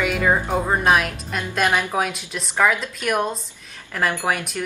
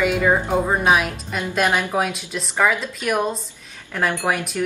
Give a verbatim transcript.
refrigerator overnight, and then I'm going to discard the peels and I'm going to